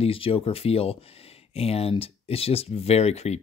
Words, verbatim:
Joker feel, and it's just very creepy.